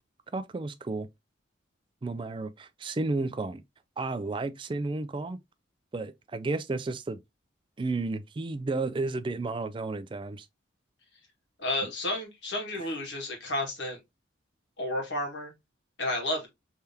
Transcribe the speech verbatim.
Kafka was cool. Momaro. Sin Wukong. I like Sin Wukong, but I guess that's just the mm, he does is a bit monotone at times. Uh, Sung Sung Jin Woo is just a constant aura farmer, and I love it.